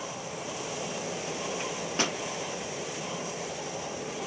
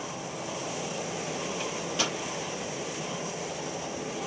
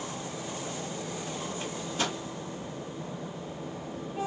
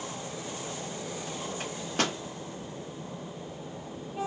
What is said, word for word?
(no speech)